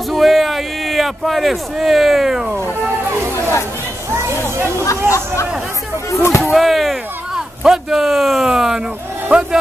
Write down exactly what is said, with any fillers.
Zoe aí, apareceu! Fuzuê! Rodando! Rodando!